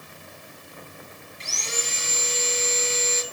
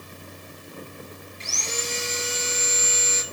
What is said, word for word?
(no speech)